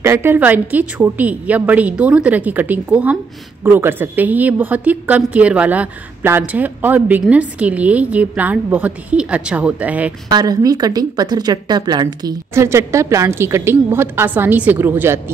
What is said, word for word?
Turtle vine की छोटी या बड़ी दोनों तरह की कटिंग को हम ग्रो कर सकते हैं। ये बहुत ही कम केयर वाला प्लांट है और बिगनर्स के लिए ये प्लांट बहुत ही अच्छा होता है। बारहवीं कटिंग पत्थरचट्टा प्लांट की। पत्थरचट्टा प्लांट की कटिंग बहुत आसानी से ग्रो हो जाती है।